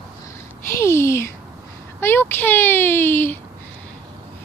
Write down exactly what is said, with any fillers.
Hey, are you okay?